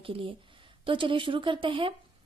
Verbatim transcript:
के लिए। तो चलिए शुरू करते हैं।